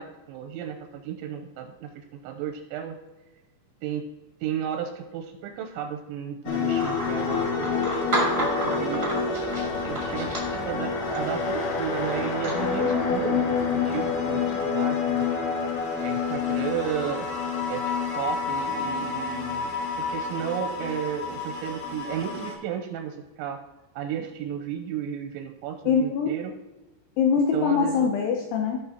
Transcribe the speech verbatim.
tecnologia, né? Que eu tô o dia inteiro no, na frente do computador, de tela. Tem, tem horas que eu tô super cansado, assim, é muito viciante, né? Você ficar ali assistindo o vídeo e vendo fotos o dia inteiro. E muita então, informação vezes... besta, né?